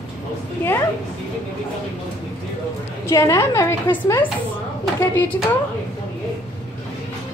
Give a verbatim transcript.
Yeah? Jenna, Merry Christmas. Look how beautiful.